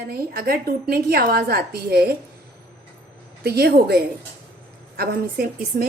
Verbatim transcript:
नहीं, अगर टूटने की आवाज आती है तो ये हो गया है। अब हम इसे इसमें